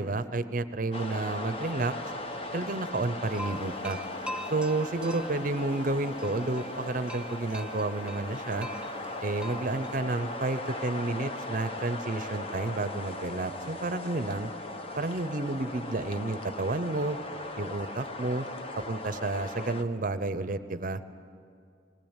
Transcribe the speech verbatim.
'Di ba? Kahit tina-try mo na mag-relax, talagang naka-on pa rin yung utak. So, siguro puwede mong gawin 'to, although pakiramdam ko ginagawa mo naman na siya, eh, maglaan ka ng five to ten minutes na transition time bago mag-relax. So, parang ano lang, parang hindi mo bibiglain yung katawan mo, yung utak mo, papunta sa sa gano'ng bagay ulit, 'di ba?